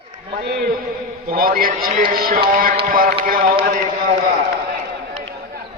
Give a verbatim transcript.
बहुत ही अच्छी शॉट पास किया होगा देखना होगा।